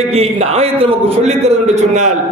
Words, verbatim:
இந்த ஆயத்தை நமக்கு சொல்லித் தருவது என்று சொன்னால்